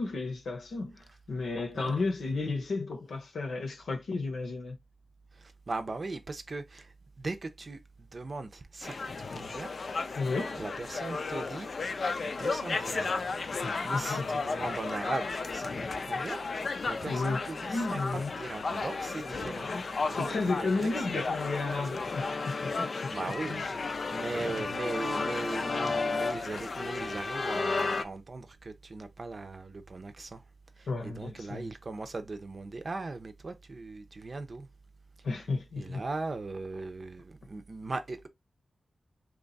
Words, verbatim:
Félicitations. Mais tant mieux, c'est bien lucide pour pas se faire escroquer, j'imagine. Bah, bah oui, parce que dès que tu demandes si tu bien, oui. La personne te dit excellent. Et si tu demandes en arabe, ça va bien. La personne te dit donc c'est différent. C'est très économique de parler en arabe. Bah oui, mais, mais, mais, mais les arrivent à entendre que tu n'as pas la, le bon accent. Ouais, et donc là, ils commencent à te demander « Ah, mais toi, tu, tu viens d'où ?» Et là, euh, ma,